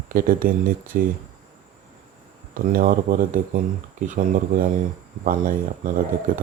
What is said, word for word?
কেটে দিয়ে নিচ্ছি। তো নেওয়ার পরে দেখুন কি সুন্দর করে আমি বানাই, আপনারা দেখতে